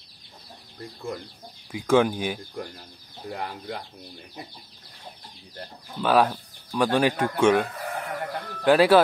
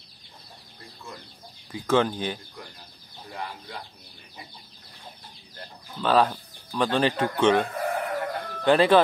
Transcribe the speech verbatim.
Bigon. Bigon ya. Bigon nang langgrah ngene. Malah metune dugol. Lah nek